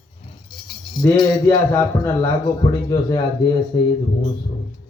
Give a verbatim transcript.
દેહ અધ્યાસ આપણને લાગુ પડી ગયો છે. આ દેહ છે એ જ હું છું.